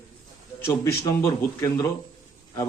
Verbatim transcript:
চব্বিশ নম্বর বুথ কেন্দ্র